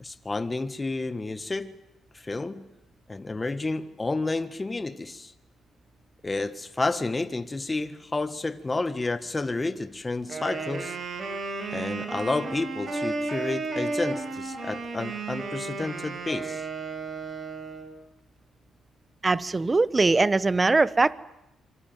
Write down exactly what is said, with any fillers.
responding to music, film, and emerging online communities. It's fascinating to see how technology accelerated trend cycles and allow people to curate identities at an unprecedented pace. Absolutely. And as a matter of fact,